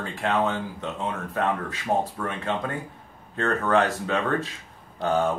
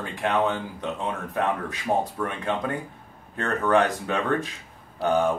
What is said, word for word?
Jeremy Cowan, the owner and founder of Schmaltz Brewing Company, here at Horizon Beverage. Uh,